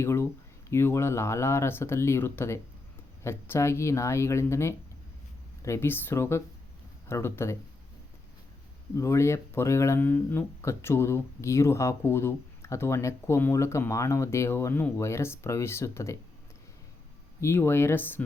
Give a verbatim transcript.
ಗಳು ಇವುಗಳ ಲಾಲಾರಸದಲ್ಲಿ ಇರುತ್ತದೆ. ಹೆಚ್ಚಾಗಿ ನಾಯಿಗಳಿಂದಲೇ ರೇಬಿಸ್ ರೋಗ ಹರಡುತ್ತದೆ. ಲೋಳೆಯ ಪೊರೆಗಳನ್ನು ಕಚ್ಚುವುದು, ಗೀರು ಹಾಕುವುದು ಅಥವಾ ನೆಕ್ಕುವ ಮೂಲಕ ಮಾನವ ದೇಹವನ್ನು ವೈರಸ್ ಪ್ರವೇಶಿಸುತ್ತದೆ. ಈ ವೈರಸ್